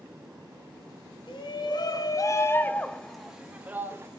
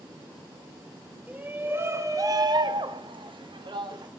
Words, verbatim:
(no speech)